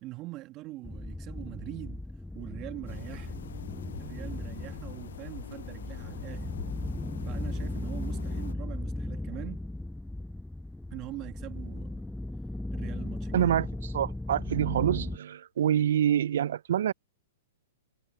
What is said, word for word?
ان هم يقدروا يكسبوا مدريد والريال مريح الريال مريحه وفاهم وفرده رجلها على الاخر. فانا شايف ان هو مستحيل من رابع المستحيلات كمان ان هم يكسبوا الريال الماتش. انا معاك في الصراحه، معاك في دي خالص، ويعني اتمنى